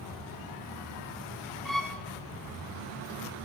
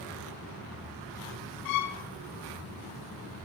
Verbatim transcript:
(no speech)